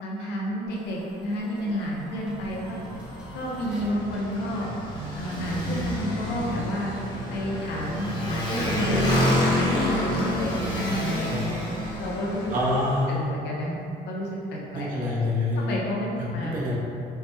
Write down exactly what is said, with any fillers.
บางครั้งเด็กๆนะคะที่เป็นหลานเพื่อนไปก็ก็มีบางคนก็เอ่ออ่านขึ้นเขาก็แบบว่าไปถามหาที่โรงเรียนเราก็รู้สึกอ๋อเหมือนกันเหมือนกันนะก็รู้สึกแปไม่ลเป็นกไรไม่เป็นไรๆทำไมเขาไม่ไม่มาเป็นไร